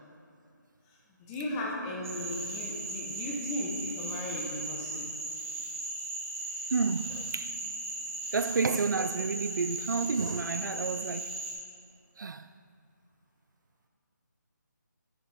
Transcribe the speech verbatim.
Do you have any, do you, do, do you think you can marry a divorcee? Hmm. That question has been really been pounding in my head. I was like,